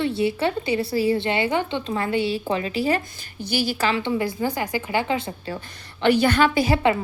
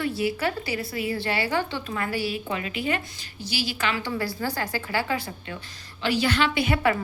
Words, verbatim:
तो ये कर, तेरे से ये हो जाएगा, तो तुम्हारे यही क्वालिटी है, ये ये काम तुम बिजनेस ऐसे खड़ा कर सकते हो। और यहाँ पे है